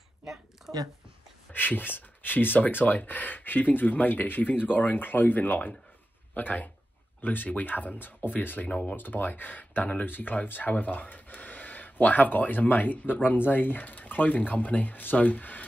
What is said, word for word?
Yeah, cool. Yeah. She's, she's so excited. She thinks we've made it. She thinks we've got our own clothing line. Okay, Lucy, we haven't. Obviously, no one wants to buy Dan and Lucy clothes. However, what I have got is a mate that runs a clothing company. So